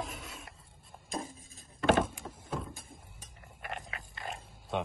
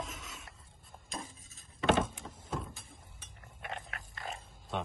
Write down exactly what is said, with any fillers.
(no speech)